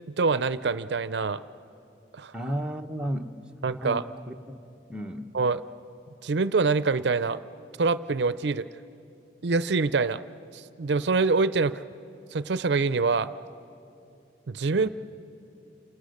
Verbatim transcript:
とは何かみたいな、ああ、あ、なんか、これ、うん。こう自分とは何かみたいなトラップに陥る、やすいみたいな。でもそれにおいての、その著者が言うには、自分